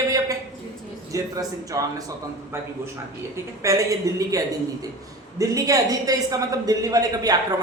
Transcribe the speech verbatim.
जेतरा सिंह चौहान ने स्वतंत्रता की घोषणा की है, ठीक है। पहले ये दिल्ली के अधीन नहीं थे, दिल्ली के अधीन थे, इसका मतलब दिल्ली वाले कभी आक्रमण